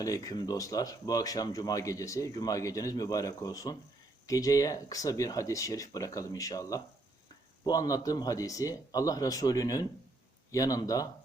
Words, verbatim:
Aleyküm dostlar. Bu akşam Cuma gecesi. Cuma geceniz mübarek olsun. Geceye kısa bir hadis-i şerif bırakalım inşallah. Bu anlattığım hadisi Allah Resulü'nün yanında